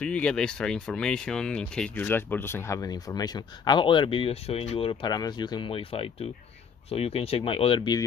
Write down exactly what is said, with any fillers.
So you get extra information in case your dashboard doesn't have any information. I have other videos showing you other parameters you can modify too. So you can check my other videos.